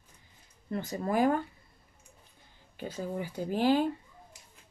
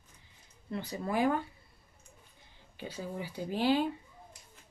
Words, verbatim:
No se mueva, que el seguro esté bien.